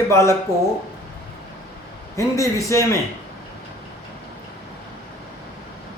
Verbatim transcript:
बालक को हिंदी विषय में